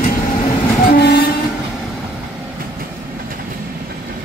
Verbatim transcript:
(no speech)